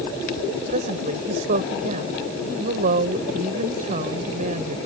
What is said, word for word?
Presently he spoke again, in the low, even tone demanded.